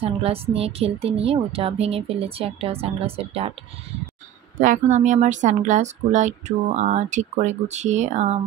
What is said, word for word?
Sunglass নিয়ে খেলতে নিয়ে ওটা ভেঙে ফেলেছে একটা সানগ্লাসের ডাট। তো এখন আমি আমার সানগ্লাসগুলো একটু ঠিক করে গুছিয়ে